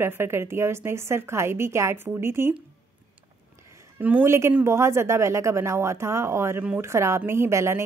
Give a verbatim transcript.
Prefer करती है और उसने सिर्फ खाई भी कैट फूड ही थी। मुंह लेकिन बहुत ज़्यादा बेला का बना हुआ था और मूड ख़राब में ही बेला ने